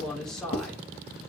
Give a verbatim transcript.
on his side.